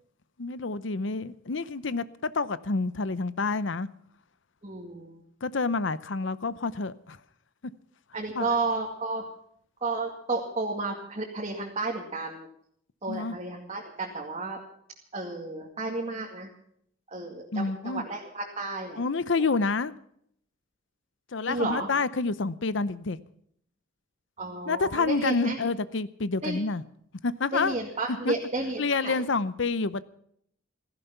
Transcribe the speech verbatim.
ไม่รู้ดิไม่นี่จริงๆก็ก็โตกับทางทะเลทางใต้นะอืมก็เจอมาหลายครั้งแล้วก็พอเถอะอันนี้ก็ก็ก็โตโตมาทะเลทางใต้เหมือนกันโตจากทะเลทางใต้เหมือนกันแต่ว่า เออใต้ไม่มากนะเออจังจังหวัดแรกของภาคใต้เลยอ๋อไม่เคยอยู่นะจังหวัดแรกของภาคใต้เคยอยู่สองปีตอนเด็กๆน่าจะทันกันเออแต่ปีเดียวกันนี่นะได้เรียนปะได้เรียนเรียนเรียนสองปีอยู่